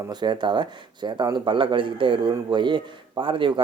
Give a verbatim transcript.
நம்ம ஸ்வேதாவை. ஸ்வேதா வந்து பல்ல கழிச்சிக்கிட்டே இருவருன்னு போய் பாரதி